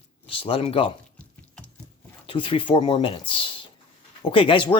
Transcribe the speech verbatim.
Just let him go. Two, three, four more minutes. Okay, guys, we're